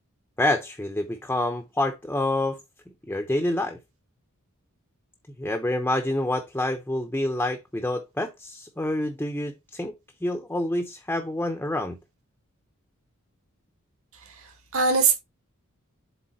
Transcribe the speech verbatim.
Pets really become part of your daily life. Do you ever imagine what life will be like without pets, or do you think you'll always have one around? Honest,